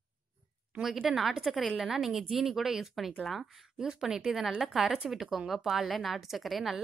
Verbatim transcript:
உங்ககிட்ட நாட்டு சர்க்கரை இல்லைன்னா நீங்கள் ஜீனி கூட யூஸ் பண்ணிக்கலாம். யூஸ் பண்ணிவிட்டு இதை நல்லா கரைச்சி விட்டுக்கோங்க. பாலில் நாட்டு சர்க்கரையை நல்லா